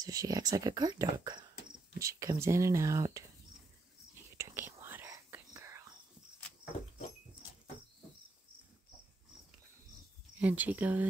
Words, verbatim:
So she acts like a guard dog. And she comes in and out. You're drinking water. Good girl. And she goes